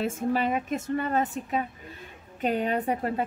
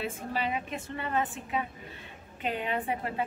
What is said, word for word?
de Simaga, que es una básica que haz de cuenta